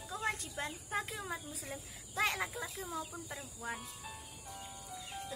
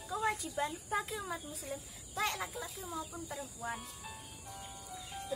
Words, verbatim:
kewajiban bagi umat muslim baik laki-laki maupun perempuan.